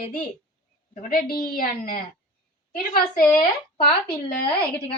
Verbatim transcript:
දී. එතකොට D යන්න. ඊට පස්සේ පාපිල්ල ඒක ටිකක්